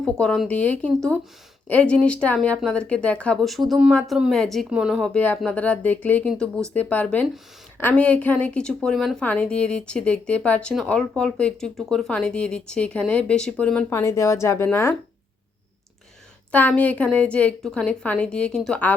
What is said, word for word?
উপকরণ দিয়েই কিন্তু এই জিনিসটা আমি আপনাদেরকে দেখাবো। শুধুমাত্র ম্যাজিক মনে হবে, আপনারা দেখলেই কিন্তু বুঝতে পারবেন। আমি এখানে কিছু পরিমাণ পানি দিয়ে দিচ্ছি, দেখতে পাচ্ছেন অল্প অল্প একটু একটু করে পানি দিয়ে দিচ্ছি। এখানে বেশি পরিমাণ পানি দেওয়া যাবে না। তা আমি এখানে যে একটুখানি পানি দিয়ে কিন্তু